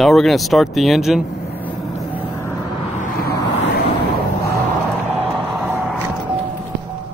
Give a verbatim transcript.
Now we're going to start the engine.